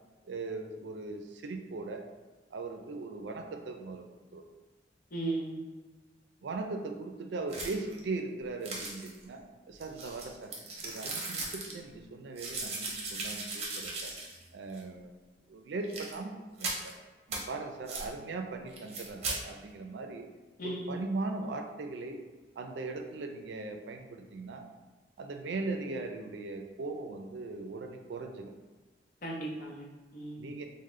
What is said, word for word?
அ ஒரு சிரிப்போட அவருக்கு ஒரு வணக்கத்த முதல்ல குடுத்துறணும். ம். வணக்கத்த குடுத்துட்டு அவர் பேசிக்கிட்டே இருக்கிறாரு அப்படின்னு கேட்டீங்கன்னா, "சார் இந்த வரேன் சார். ஒரு ஐந்து நிமிஷத்துல நீங்க சொன்ன வேலைய நான் முடிச்சு கொண்டாந்து குடுக்குறேன் சார். அ லேட் பண்ணாம குடுத்துருங்க சார். இங்க பாருங்க சார், அருமையா பண்ணி தந்துர்றேன் சார்." அப்படிங்கிற மாரி ஒரு ம். பணிவான வார்த்தைகளை அந்த இடத்துல நீங்க பயன்படுத்தீங்கன்னா, அந்த மேலதிகாரியுடைய கோபம் வந்து உடனே குறைஞ்சிரும். கண்டிப்பாங்க. ம். நீங்க